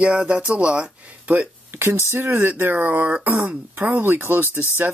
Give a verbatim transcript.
Yeah, that's a lot, but consider that there are probably close to seven